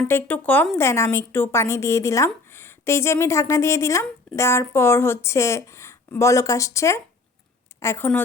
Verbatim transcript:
পানিটা একটু কম, দেন আমি একটু পানি দিয়ে দিলাম। তো এই যে আমি ঢাকনা দিয়ে দিলাম, দেওয়ার পর হচ্ছে বলক আসছে। এখন